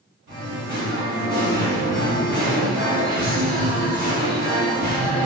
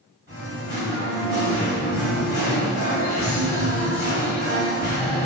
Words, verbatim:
(no speech)